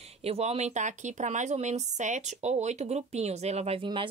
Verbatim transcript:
Eu vou aumentar aqui para mais ou menos sete ou oito grupinhos. Ela vai vir mais